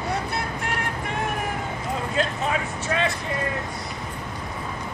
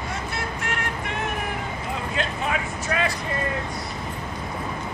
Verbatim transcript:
Oh, we're getting parties and trash cans.